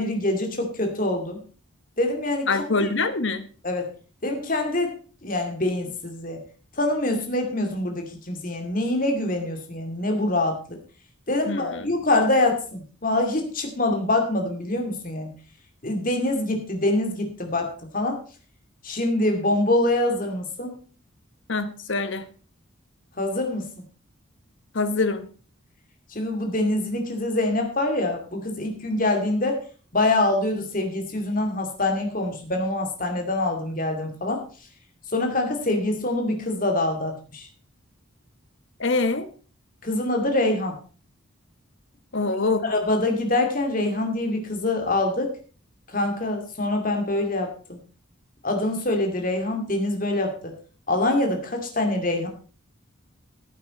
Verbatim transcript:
biri gece çok kötü oldum. Dedim yani kendi, Alkolden mi? evet. Dedim kendi yani beyinsizliği. Tanımıyorsun, etmiyorsun buradaki kimseyi. Yani neyine güveniyorsun yani ne bu rahatlık. Dedim "Ba- Hmm. yukarıda yatsın. Vallahi hiç çıkmadım, bakmadım biliyor musun yani. E, Deniz gitti, deniz gitti baktı falan. Şimdi bomba olaya hazır mısın? Hah, söyle. Hazır mısın? Hazırım. Şimdi bu Deniz'in ikizi Zeynep var ya, bu kız ilk gün geldiğinde bayağı ağlıyordu, sevgilisi yüzünden hastaneye konmuştu. Ben onu hastaneden aldım geldim falan. Sonra kanka sevgilisi onu bir kızla da aldatmış. E, Kızın adı Reyhan. oo. Arabada giderken Reyhan diye bir kızı aldık. Kanka sonra ben böyle yaptım. Adını söyledi Reyhan. Deniz böyle yaptı. Alanya'da kaç tane Reyhan?